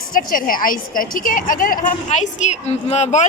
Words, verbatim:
Structure है ice का, ठीक है। अगर हम आइस की बॉल